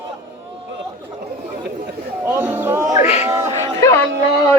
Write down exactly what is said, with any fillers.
Allah! Allah!